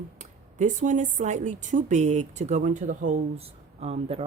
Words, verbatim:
This one is slightly too big to go into the holes um, that are